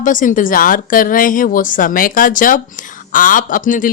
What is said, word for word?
बस इंतजार कर रहे हैं वो समय का जब आप अपने दिल